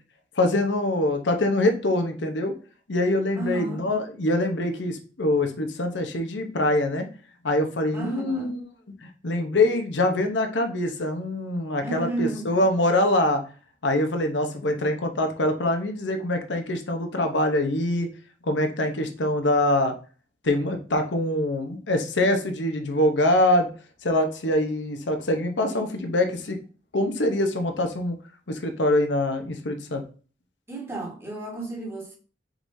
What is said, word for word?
Fazendo tá tendo retorno, entendeu. E aí eu lembrei, Aham. no e eu lembrei que es o Espírito Santo é cheio de praia, né. Aí eu falei: Aham. "Hum", lembrei, já veio na cabeça: "Hum, aquela Aham. pessoa mora lá". Aí eu falei: "Nossa, vou entrar em contato com ela para me dizer como é que tá em questão do trabalho aí, como é que tá em questão da tem uma tá com excesso de de advogado, se ela se aí se ela consegue me passar um feedback se como seria se eu montasse um um escritório aí na em Espírito Santo". Então, eu aconselho você